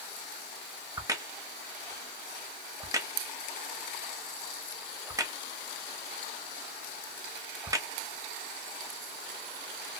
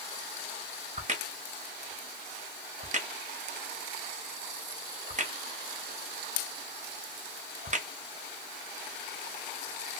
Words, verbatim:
(no speech)